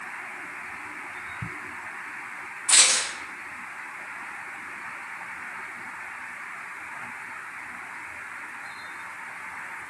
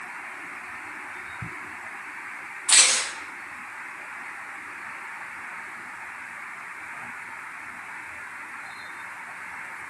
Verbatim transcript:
(no speech)